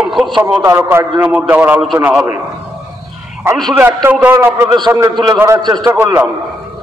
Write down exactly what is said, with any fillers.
খুব সম্ভবত আরো কয়েকদিনের মধ্যে আবার আলোচনা হবে। আমি শুধু একটা উদাহরণ আপনাদের সামনে তুলে ধরার চেষ্টা করলাম।